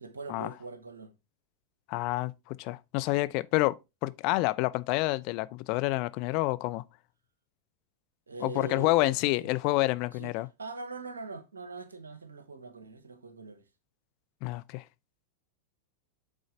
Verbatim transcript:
Después lo puedes Ah, jugar en color. ah, pucha. No sabía que. Pero, por... ah, la, la pantalla de, de la computadora era en blanco y negro o cómo. O porque el juego en Eh, sí, el juego era en blanco y sí. negro. Ah, no, no, no, no, no, no, no, este no, este no lo juego en blanco y negro, este lo juego en colores. Ah, ok.